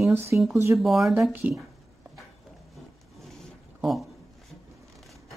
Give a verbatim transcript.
Tem os cinco de borda aqui. Ó.